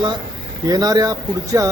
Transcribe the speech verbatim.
येणाऱ्या पुढच्या